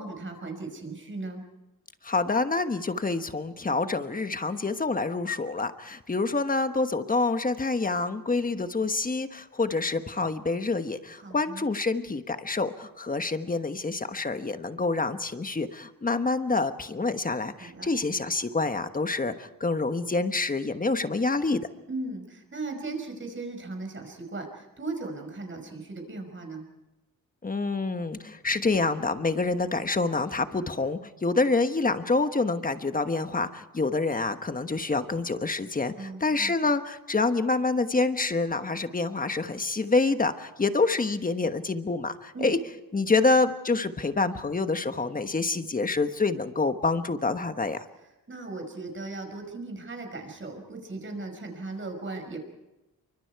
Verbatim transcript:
帮助他缓解情绪呢？好的，那你就可以从调整日常节奏来入手了。比如说呢，多走动、晒太阳、规律的作息，或者是泡一杯热饮，关好的，注身体感受和身边的一些小事儿，也能够让情绪慢慢的平稳下来。明白。这些小习惯呀，都是更容易坚持，也没有什么压力的。嗯，那坚持这些日常的小习惯，多久能看到情绪的变化呢？嗯，是这样的，每个人的感受呢，它不同，有的人一两周就能感觉到变化，有的人啊，可能就需要更久的时间。但哦，是呢，只要你慢慢的坚持，哪怕是变化是很细微的，也都是一点点的进步嘛。嗯。诶，你觉得就是陪伴朋友的时候，哪些细节是最能够帮助到他的呀？那我觉得要多听听他的感受，不急着呢劝他乐观，也